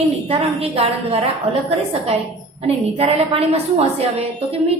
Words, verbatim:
નિતારણ કે ગાળણ દ્વારા અલગ કરી શકાય અને નિતારેલા પાણીમાં શું હશે હવે તો કે મીઠું।